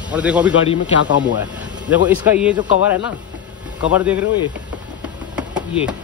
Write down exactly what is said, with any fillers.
और देखो अभी गाड़ी में क्या काम हुआ है। देखो इसका ये जो कवर है ना, कवर देख रहे हो ये ये